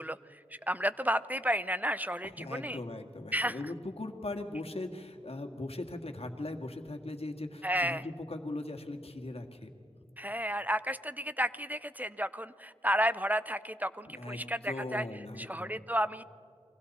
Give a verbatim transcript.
গুলো। আমরা তো ভাবতেই পারি না, না শহরের জীবনে। একদম, একদম, একদম। এবং পুকুর পাড়ে বসে আ বসে থাকলে ঘাটলায় বসে থাকলে যে, যে হ্যাঁ, ঝুঁটি পোকাগুলো যে আসলে ঘিরে রাখে। হ্যাঁ, আর আকাশটার দিকে তাকিয়ে দেখেছেন যখন তারায় ভরা থাকে তখন কি পরিষ্কার দেখা যায়? একদম, শহরে একদম। তো আমি